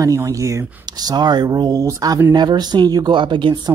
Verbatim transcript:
money on you. Sorry, Rules. I've never seen you go up against someone